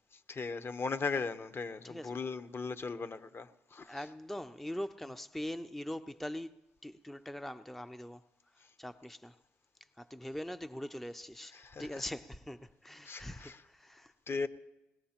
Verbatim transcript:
ঠিক আছে, মনে থাকে যেন। ঠিক আছে, ঠিক আছে, ভুল ভুললে চলবে না কাকা। একদম। ইউরোপ কেন, স্পেন, ইউরোপ, ইতালি, ট্যুরের টাকাটা আমি তোকে আমি দেবো, চাপ নিস না। আর তুই ভেবে না তুই ঘুরে চলে এসেছিস, ঠিক আছে। ঠিক